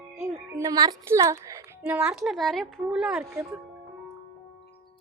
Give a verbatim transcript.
இந்த மரத்தில் இந்த மரத்தில் நிறைய பூலாம் இருக்குது.